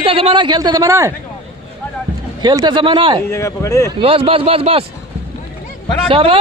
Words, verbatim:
खेलते से मना खेलते से मना है खेलते से मना है बस बस बस बस सब